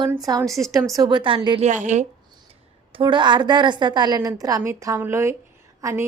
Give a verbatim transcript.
पण sound system सोबत आणलेली आहे. थोडं अर्धा रस्त्यात आल्यानंतर आम्ही थांबलोय आणि